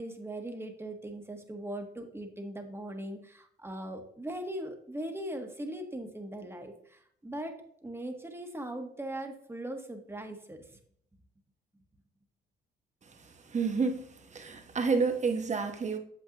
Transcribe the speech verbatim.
these very little things as to what to eat in the morning, uh, very very uh, silly things in their life. But nature is out there full of surprises. I know exactly